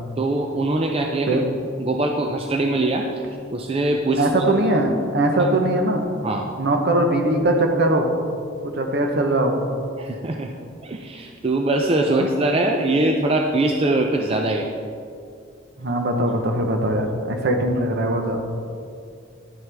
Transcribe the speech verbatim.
तो उन्होंने क्या किया कि गोपाल को कस्टडी में लिया, उसने पूछ ऐसा तो नहीं है, ऐसा तो नहीं है ना? हाँ, नौकर और बीवी का चक्कर हो, कुछ अफेयर चल रहा हो। तू बस सोचता रहे, ये थोड़ा ट्विस्ट कुछ ज़्यादा है। हाँ बताओ बताओ, फिर बताओ यार, एक्साइटिंग लग रहा है बहुत ज़्यादा।